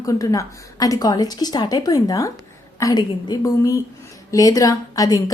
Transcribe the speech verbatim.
అనుకుంటున్నా. అది కాలేజ్కి స్టార్ట్ అయిపోయిందా అడిగింది భూమి. లేదురా, అది ఇంకా